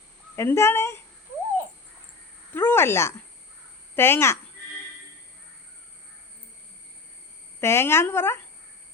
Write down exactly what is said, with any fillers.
എന്താണ്? ട്രൂ അല്ല. തേങ്ങ. തേങ്ങ എന്ന് പറ.